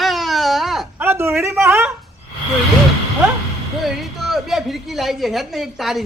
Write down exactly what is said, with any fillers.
અરે દોયડી માં હા દોયડી હા દોયડી તો બે ફિરકી લાવી દે હેડ ને એક તારી